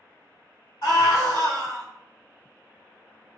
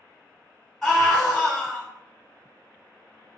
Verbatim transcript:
Ah!